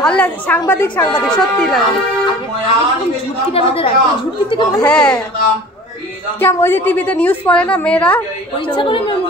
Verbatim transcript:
আল্লাহ সাংবাদিক সাংবাদিক সত্যি লাগে হ্যাঁ কেমন ওই যে টিভিতে নিউজ পড়ে না মেয়েরা